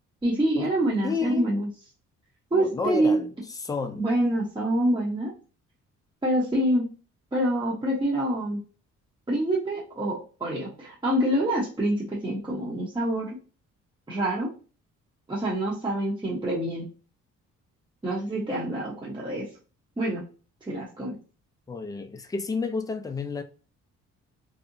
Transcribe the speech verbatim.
Y sí, eran buenas, eran Y buenas. no, Pues no te di, eran, son. buenas, son buenas. Pero sí, pero prefiero príncipe o Oreo. Aunque luego las príncipe tienen como un sabor raro. O sea, no saben siempre bien. No sé si te has dado cuenta de eso. Bueno, si las comes. Oye, es que sí me gustan también la